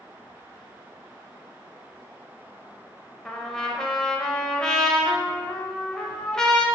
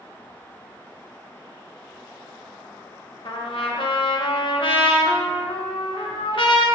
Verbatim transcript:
(no speech)